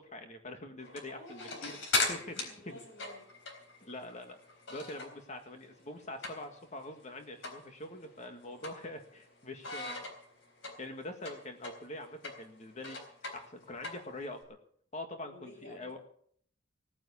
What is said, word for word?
يعني فانا بالنسبه لي احسن بكتير. لا لا لا دلوقتي انا بقوم الساعه تمانية، بقوم الساعه سبعة الصبح غصب عني عشان اروح الشغل، فالموضوع مش يعني المدرسه كان او الكليه عامه كان بالنسبه لي احسن، كان عندي حريه اكتر. اه طبعا كنت في أو...